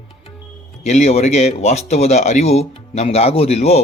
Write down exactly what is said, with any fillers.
ಎಲ್ಲಿಯವರೆಗೆ ವಾಸ್ತವದ ಅರಿವು ನಮಗಾಗೋದಿಲ್ವೋ